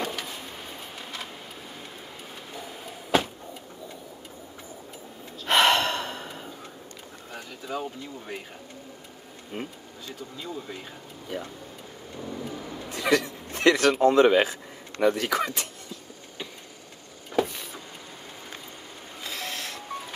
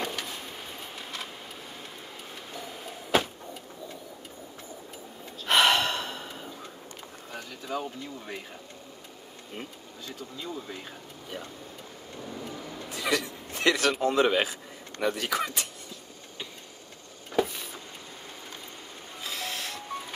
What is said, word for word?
We zitten wel op nieuwe wegen. Hm? We zitten op nieuwe wegen. Ja. Dit is een andere weg. Na drie kwartier.